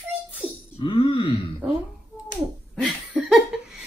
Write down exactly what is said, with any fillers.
pretty. Mmm. Oh.